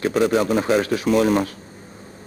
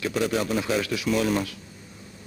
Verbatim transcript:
και πρέπει να τον ευχαριστήσουμε όλοι μας.